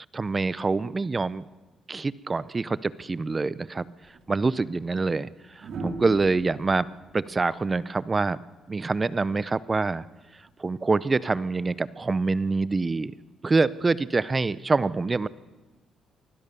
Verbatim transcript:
ทำไมเขาไม่ยอมคิดก่อนที่เขาจะพิมพ์เลยนะครับมันรู้สึกอย่างนั้นเลยผมก็เลยอยากมาปรึกษาคุณหน่อยครับว่ามีคำแนะนำไหมครับว่าผมควรที่จะทำยังไงกับคอมเมนต์นี้ดีเพื่อเพื่อที่จะให้ช่องของผมเนี่ยมัน